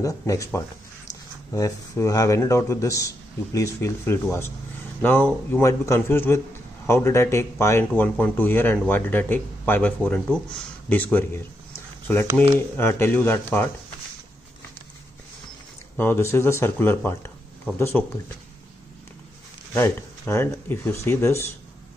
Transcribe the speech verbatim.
the next part. If you have any doubt with this, you please feel free to ask. Now you might be confused with how did I take pi into one point two here and why did I take pi by four into d square here. So let me uh, tell you that part. Now this is the circular part of the soak pit, right? And if you see this,